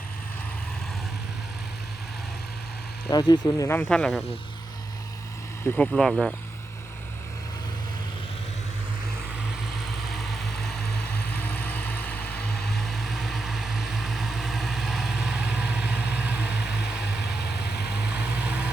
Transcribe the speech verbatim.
แล้วที่ศูนย์อยู่น้ำท่านแหละครับที่ครบรอบแล้ว